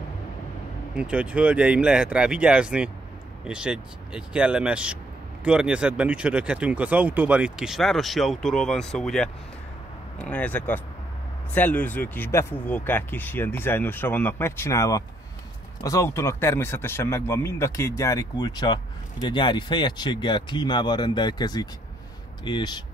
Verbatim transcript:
Úgyhogy hölgyeim, lehet rá vigyázni, és egy, egy kellemes környezetben ücsöröghetünk az autóban. Itt kis városi autóról van szó, ugye. Ezek a szellőző kis befúvókák is ilyen dizájnosra vannak megcsinálva. Az autónak természetesen megvan mind a két gyári kulcsa, ugye gyári fejegységgel, klímával rendelkezik, és